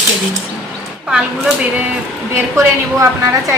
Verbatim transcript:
দিয়ে দিচ্ছি। পালগুলো বের বের করে নেব। আপনারা চাই